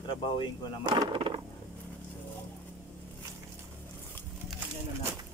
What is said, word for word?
trabahuin ko naman. So, ano na